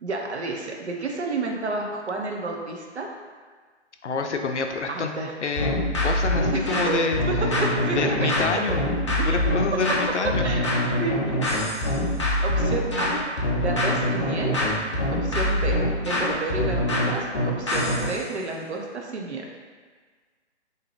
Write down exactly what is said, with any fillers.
Ya, dice, ¿de qué se alimentaba Juan el Bautista? Oh, se comía puras ton Ande. eh, cosas así como de de ermitaño, puras cosas de ermitaño. Opción A, de arroz y miel. Opción B, de cordero y verduras. Opción C, de langostas y miel.